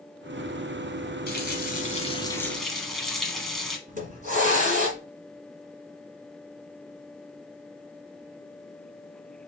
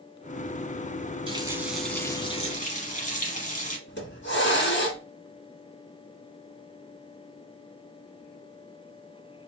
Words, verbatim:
(no speech)